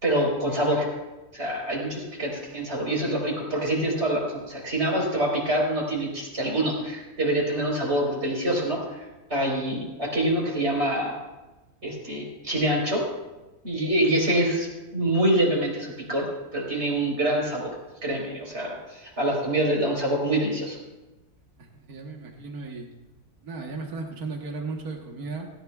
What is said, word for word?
pero con sabor. O sea, hay muchos picantes que tienen sabor y eso es lo rico, porque sí tienes toda la razón. O sea, si nada más te va a picar, no tiene chiste alguno. Debería tener un sabor delicioso, ¿no? Hay, aquí hay uno que se llama este, chile ancho y, y ese es muy levemente su picor, pero tiene un gran sabor, créeme. O sea, a las comidas les da un sabor muy delicioso. Ya me imagino y nada, ya me están escuchando aquí hablar mucho de comida.